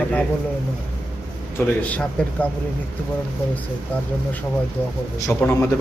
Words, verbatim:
না বলে চলে গেছে, সাপের কামড়ে মৃত্যুবরণ করেছে, তার জন্য সবাই দোয়া করবে। স্বপন আমাদের